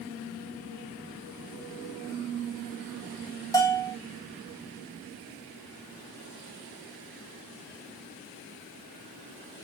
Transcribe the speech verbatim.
(no speech)